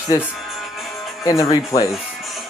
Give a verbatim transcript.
this in the replays.